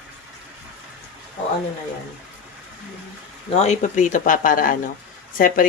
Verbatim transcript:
O ano na yan. No, ipaprito pa para ano, separate